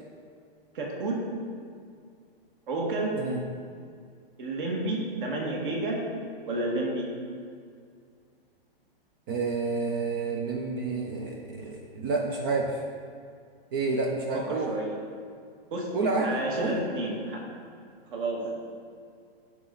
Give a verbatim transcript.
كتكوت، عوكل، الليمبي تمانية جيجا ولا الليمبي؟ آه لمبي. آه لا مش عارف. ايه لا مش عارف، فكر قول. شوية. بص، قول عادي، هشيلك قول. اتنين ه- خلاص.